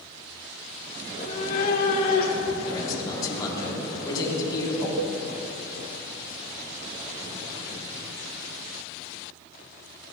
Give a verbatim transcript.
Next, about two hundred. We're taking to either pole.